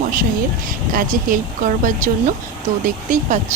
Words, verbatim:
মশাইয়ের কাজে হেল্প করবার জন্য। তো দেখতেই পাচ্ছ